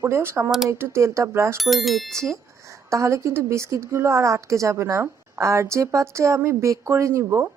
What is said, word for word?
উপরে সামান্য একটু তেলটা ব্রাশ করে নিচ্ছি, তাহলে কিন্তু বিস্কিটগুলো আর আটকে যাবে না। আর যে পাত্রে আমি বেক করে নিব